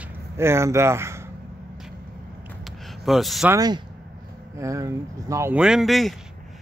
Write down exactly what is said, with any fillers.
And, uh, but it's sunny and it's not windy.